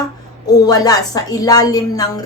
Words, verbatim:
o wala sa ilalim ng